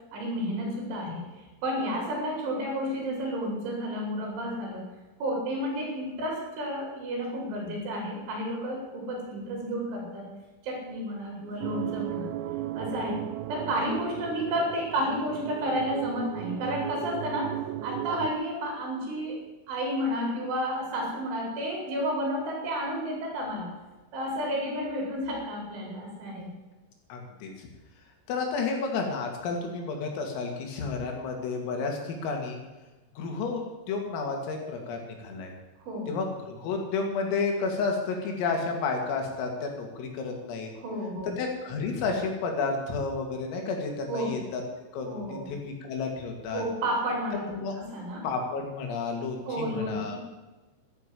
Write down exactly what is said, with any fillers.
आणि मेहनत सुद्धा आहे. पण या सगळ्या छोट्या गोष्टी जसं लोणचं झालं, मुरब्बा झालं हो, ते म्हणजे इंटरेस्ट येणं खूप गरजेचं आहे. काही लोकं खूपच इंटरेस्ट घेऊन करतात. चटणी म्हणा किंवा लोणचं म्हणा असं आहे. तर काही गोष्ट मी करते, काही गोष्ट करायला जमत नाही. कारण कसं असतं ना, आता हल्ली आ आमची आई म्हणा किंवा सासू म्हणा, ते जेव्हा बनवतात ते आणून देतात आम्हाला. तर असं रेडीमेड भेटून जातं आपल्याला असं आहे. अगदीच. तर आता हे बघा ना, आजकाल तुम्ही बघत असाल, की शहरांमध्ये बऱ्याच ठिकाणी गृहउद्योग नावाचा एक प्रकार निघालाय. हो, तेव्हा गृहोद्योगमध्ये कसं असतं, की ज्या अशा बायका असतात त्या नोकरी करत नाहीत. हो, तर त्या हो. घरीच असे पदार्थ वगैरे नाही का, जे त्यांना हो, येतात ते हो, करून तिथे विकायला ठेवतात. हो. पापड तर म्हणा मग तुम्ही असा ना? पापड म्हणा, हो, लोणची म्हणा लोणचं.